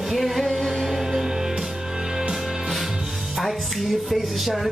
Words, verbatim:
Yeah. I can see your face is shining.